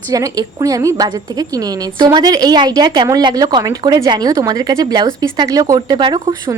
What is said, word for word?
যেন এক্ষুনি আমি বাজার থেকে কিনে এনেছি। তোমাদের এই আইডিয়া কেমন লাগলো কমেন্ট করে জানিও। তোমাদের কাছে ব্লাউজ পিস থাকলেও করতে পারো, খুব সুন্দর